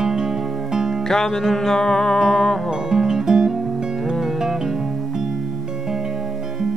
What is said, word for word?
coming along.